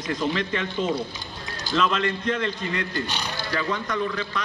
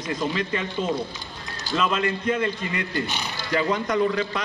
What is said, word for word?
Se somete al toro, la valentía del jinete, que aguanta los reparos.